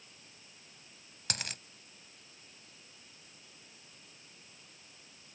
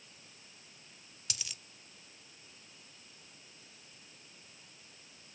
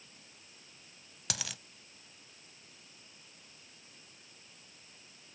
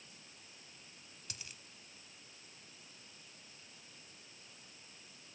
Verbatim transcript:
(no speech)